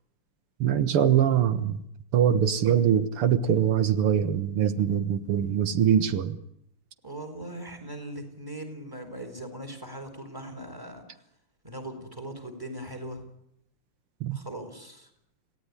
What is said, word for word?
لا ان شاء الله تطور، بس برضه اتحاد الكوره هو عايز يتغير، الناس دي برضه يكونوا مسؤولين شويه. والله احنا الاتنين ما ما يلزموناش في حاجة طول ما احنا بناخد بطولات والدنيا حلوة. خلاص.